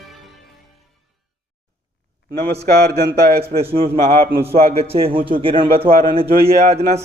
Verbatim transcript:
નમસ્કાર, જનતા એક્સપ્રેસ ન્યૂઝમાં આપનું સ્વાગત છે। હું છું કિરણ બથવાર અને જોઈએ આજના